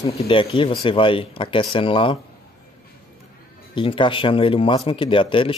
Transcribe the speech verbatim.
O que der aqui, você vai aquecendo lá e encaixando ele o máximo que der, até ele